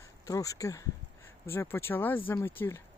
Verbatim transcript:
трошки вже почалась заметіль.